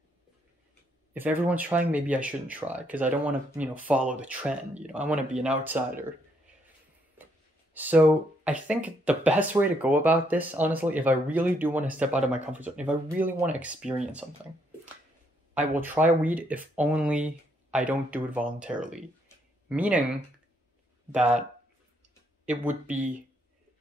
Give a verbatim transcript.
if everyone's trying, maybe I shouldn't try, because I don't want to, you know, follow the trend. You know, I want to be an outsider. So I think the best way to go about this, honestly, if I really do want to step out of my comfort zone, if I really want to experience something, I will try weed if only I don't do it voluntarily. Meaning that it would be